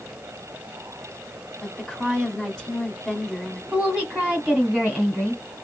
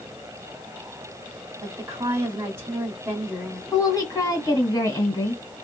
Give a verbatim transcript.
like the cry of an itinerant vendor. But will he cry getting very angry?